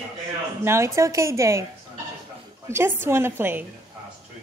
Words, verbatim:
No, it's okay, Dave. You just want to play.